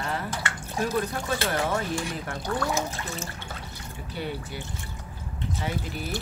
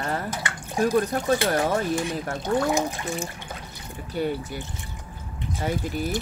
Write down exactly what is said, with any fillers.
골고루 섞어줘요. 이에메 가고 또 이렇게 이제 아이들이